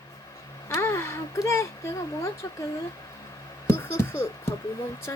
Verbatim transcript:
아 그래 내가 뭐 한 척해. 흐흐흐 바보 멍청.